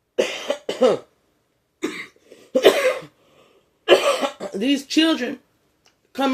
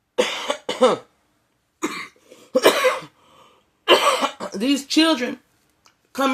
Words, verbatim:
These children